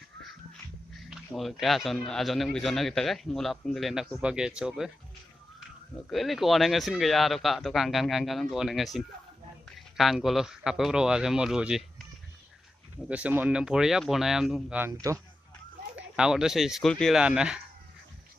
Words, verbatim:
Oke, ajon ajon yang bicara kita kan, ngulap ngelain aku bagai coba. Kali kau orang ngasin gaya atau kak atau kangkan kangkan kau orang ngasin. Kangkolo, kape bro aja mau doji. Oke, semua nem pori ya, bona yang tu kang tu. Aku tu saya school pila na.